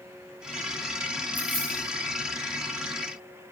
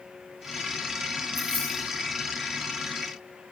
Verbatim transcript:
(no speech)